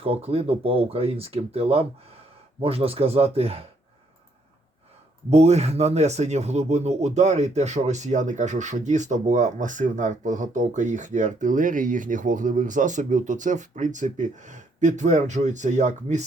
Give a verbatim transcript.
клину по українським тилам, можна сказати, були нанесені в глибину удари, і те, що росіяни кажуть, що дійсно була масивна підготовка їхньої артилерії, їхніх вогневих засобів, то це, в принципі, підтверджується як місцевим.